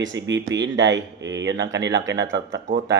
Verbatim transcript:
Si B P Inday, eh, yun ang kanilang kinatatakutan.